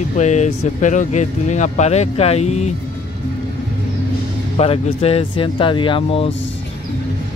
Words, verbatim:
Y pues espero que Tilín aparezca ahí para que ustedes sientan, digamos,